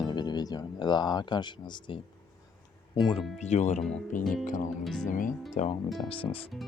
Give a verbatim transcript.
yepyeni bir videoyla daha karşınızdayım. Umarım videolarımı beğenip kanalımı izlemeye devam edersiniz.